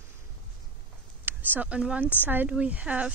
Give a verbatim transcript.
So on one side we have